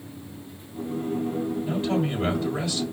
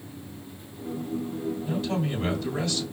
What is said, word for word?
Now tell me about the rest of it.